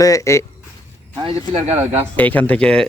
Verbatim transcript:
এইখান থেকে